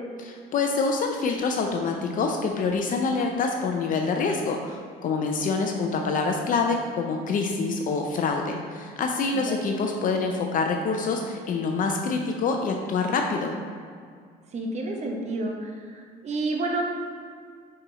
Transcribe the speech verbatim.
Pues se usan filtros automáticos que priorizan alertas por nivel de riesgo, como menciones junto a palabras clave como crisis o fraude. Así los equipos pueden enfocar recursos en lo más crítico y actuar rápido. Sí, tiene sentido. Y bueno,